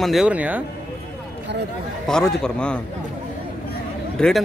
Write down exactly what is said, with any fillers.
మన దేవునియా పార్వతీపురమా రేట్